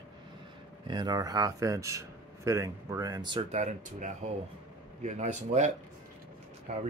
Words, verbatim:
and our half inch fitting. We're going to insert that into that hole. Get it nice and wet. However